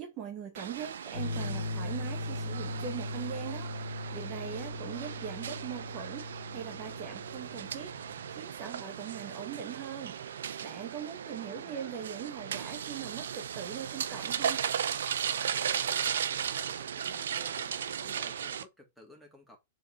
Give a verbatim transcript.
giúp mọi người cảm thấy an toàn và thoải mái khi sử dụng chung một không gian đó. Điều này á, cũng giúp giảm bớt mâu thuẫn hay là va chạm không cần thiết, khiến xã hội vận hành ổn định hơn. Bạn có muốn tìm hiểu thêm về những hậu quả khi mà mất trật tự nơi công cộng không? Mất trật tự ở nơi công cộng